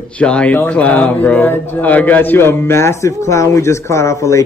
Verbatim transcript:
Giant Don't clown, bro. That, I got you a massive clown we just caught off a lake.